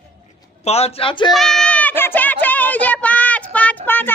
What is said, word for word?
পাঁচ আছে, আছে আছে এই যে পাঁচ পাঁচ পাঁচ